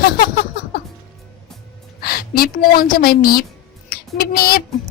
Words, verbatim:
มีบม่วงใช่ไหมมีบมีบมีบ